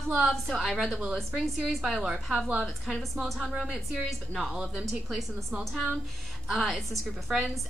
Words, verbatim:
Pavlov. So I read the Willow Springs series by Laura Pavlov. It's kind of a small town romance series, but not all of them take place in the small town. Uh, it's this group of friends